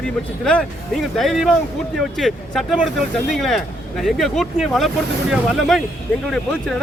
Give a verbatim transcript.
பட்சத்தில் நீங்கள் தைரியமாக கூட்டணியை வச்சு சட்டமன்றத்தில் சந்திங்களேன். எங்க கூட்டணியை வளப்படுத்தக்கூடிய வல்லமை எங்களுடைய பொதுச்செயலாளர்